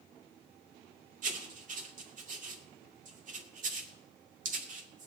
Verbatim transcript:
(no speech)